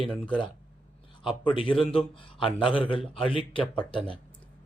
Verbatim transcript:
என்கிறார். அப்படி இருந்தும் அந்நகர்கள் அழிக்கப்பட்டன.